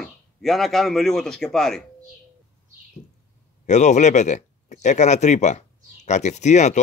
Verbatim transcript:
Για να κάνουμε λίγο το σκεπάρι. Εδώ βλέπετε, έκανα τρύπα. Κατευθείαν το